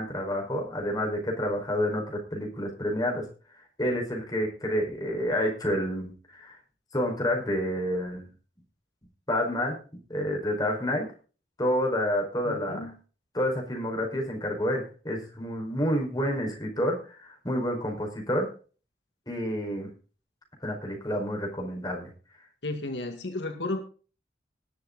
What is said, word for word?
trabajo, además de que ha trabajado en otras películas premiadas. Él es el que cre- eh, ha hecho el soundtrack de Batman, eh, The Dark Knight, toda, toda Ujú. la, toda esa filmografía se encargó él. Es muy, muy buen escritor, muy buen compositor y es una película muy recomendable. Qué genial. Sí, recuerdo